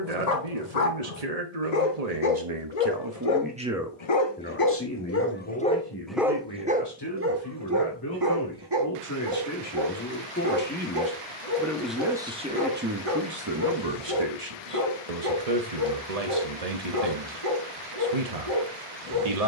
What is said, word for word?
After being a famous character on the plains named California Joe. And on seeing the young boy, he immediately asked him if he were not Bill Coney. Old train stations were of course used, but it was necessary to increase the number of stations. There was a perfume of lace and dainty things. Sweetheart. He